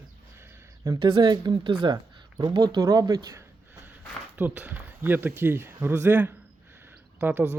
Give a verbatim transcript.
ем те зет як ем те зет. Роботу робить. Тут є такі грузи. Тато